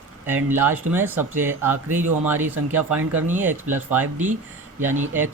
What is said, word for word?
and last में सबसे आखिरी जो हमारी संख्या फाइंड करनी है एक्स प्लस फाइव डी, यानी एक्स